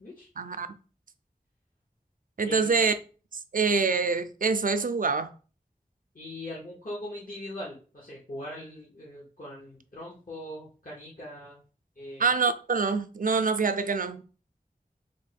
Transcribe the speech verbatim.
Ajá. Y, Entonces, eh, eso, eso jugaba. y algún juego como individual, no sé, jugar al- eh, con trompo, canica, Ah, eh, no, no, no, no, no, fíjate que no.